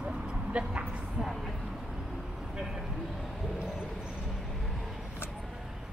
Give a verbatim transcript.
The tax.